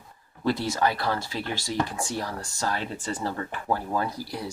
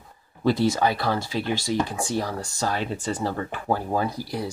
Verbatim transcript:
with these icons figures, so you can see on the side it says number twenty-one. He is